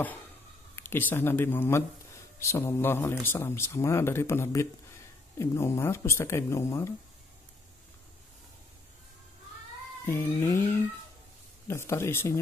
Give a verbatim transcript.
Kisah Nabi Muhammad Sallallahu Alaihi Wasallam, sama dari penerbit Ibnu Umar, pustaka Ibnu Umar. Ini daftar isinya.